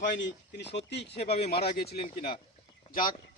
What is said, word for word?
হয়নি তিনি সত্যিই সেভাবে মারা গিয়েছিলেন কিনা, যা